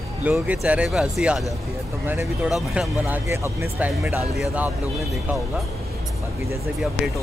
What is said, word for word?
लोगों के चेहरे पे हंसी आ जाती है, तो मैंने भी थोड़ा बना के अपने स्टाइल में डाल दिया था, आप लोगों ने देखा होगा। बाकी जैसे भी अपडेट हो